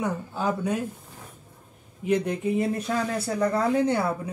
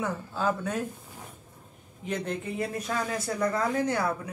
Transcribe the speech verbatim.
ना आपने ये देखें, ये निशान ऐसे लगा लेने आपने।